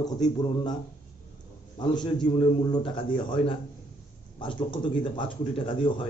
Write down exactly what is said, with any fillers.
ক্ষতিপূরণ না, মানুষের জীবনের মূল্য টাকা দিয়ে হয় না, পাঁচ লক্ষ তো গীতে পাঁচ কোটি টাকা দিয়েও হয়